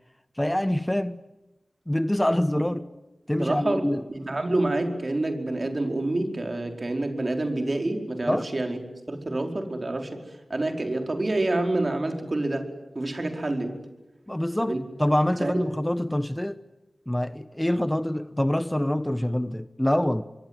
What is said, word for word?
فيعني فاهم، بتدوس على الزرار تمشي على بصراحة ال- بيتعاملوا معاك كأنك بني آدم أمي، ك... كأنك بني آدم بدائي ما اه تعرفش يعني إيه مسطرة الراوتر، ما تعرفش. أنا ك... يا طبيعي يا عم، أنا عملت كل ده مفيش حاجة اتحلت. طب أنت بالظبط. طب ما عملتش يا فندم فاهم؟ الخطوات التنشيطيه؟ ما ايه الخطوات اللي... طب رستر الراوتر وشغله تاني؟ لا والله.